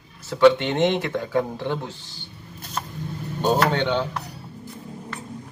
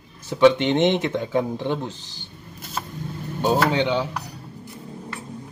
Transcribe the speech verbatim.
Seperti ini kita akan rebus bawang merah,